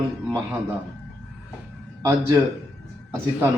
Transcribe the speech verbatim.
ਮਹਾਂ ਦਾ ਅੱਜ ਅਸੀਂ ਤੁਹਾਨੂੰ